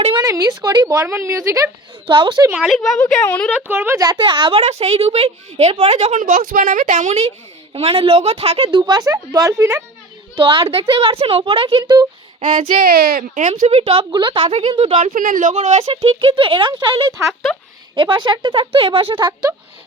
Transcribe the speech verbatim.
পরিমাণে মিস করি বর্মন মিউজিকের। তো অবশ্যই মালিক বাবুকে অনুরোধ করব যাতে আবারও সেই রূপেই এরপরে যখন বক্স বানাবে তেমনই মানে লোগো থাকে দুপাশে ডলফিনের। তো আর দেখতেই পাচ্ছেন ওপরে কিন্তু যে এমসিবি টপগুলো তাতে কিন্তু ডলফিনের লোগো রয়েছে, ঠিক কিন্তু এরকম স্টাইলেই থাকতো, এপাশে একটা থাকতো এপাশে থাকতো।